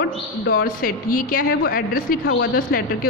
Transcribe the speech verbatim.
Dorset, ये क्या है वो एड्रेस लिखा हुआ था उस लेटर के